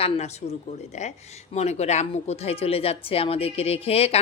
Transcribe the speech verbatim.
কান্না শুরু করে দেয়, মনে করে আম্মু কোথায় চলে যাচ্ছে আমাদেরকে রেখে।